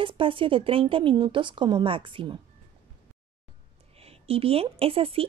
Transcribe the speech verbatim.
espacio de treinta minutos como máximo. Y bien, es así